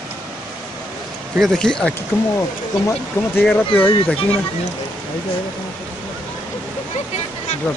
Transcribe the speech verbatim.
Fíjate aquí, aquí como, como, como te llega rápido David, aquí mira, mira, ahí te llega.